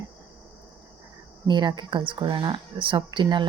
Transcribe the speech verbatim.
ನೀರು ಹಾಕಿ ಕಲಿಸ್ಕೊಳ್ಳೋಣ. ಸೊಪ್ಪು ತಿನ್ನಲ್ಲ